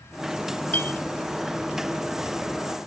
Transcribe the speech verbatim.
(no speech)